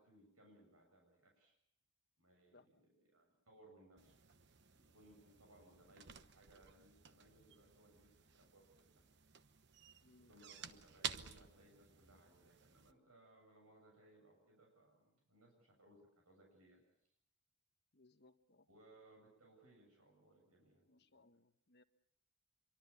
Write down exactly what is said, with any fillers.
يكمل بعدها ما يخافش، ما يطور من نفسه، يكون طبعا متميز في حاجه متميز دلوقتي هو اللي بيفتح ابواب الفتح. ثم متميز هتلاقي الناس كلها عايزاك، انما انت ولا مؤاخذه خايب او كده فالناس مش هتعوزك، هتعوزك ليه يعني؟ بالظبط. وبالتوفيق ان شاء الله للجميع. ان شاء الله.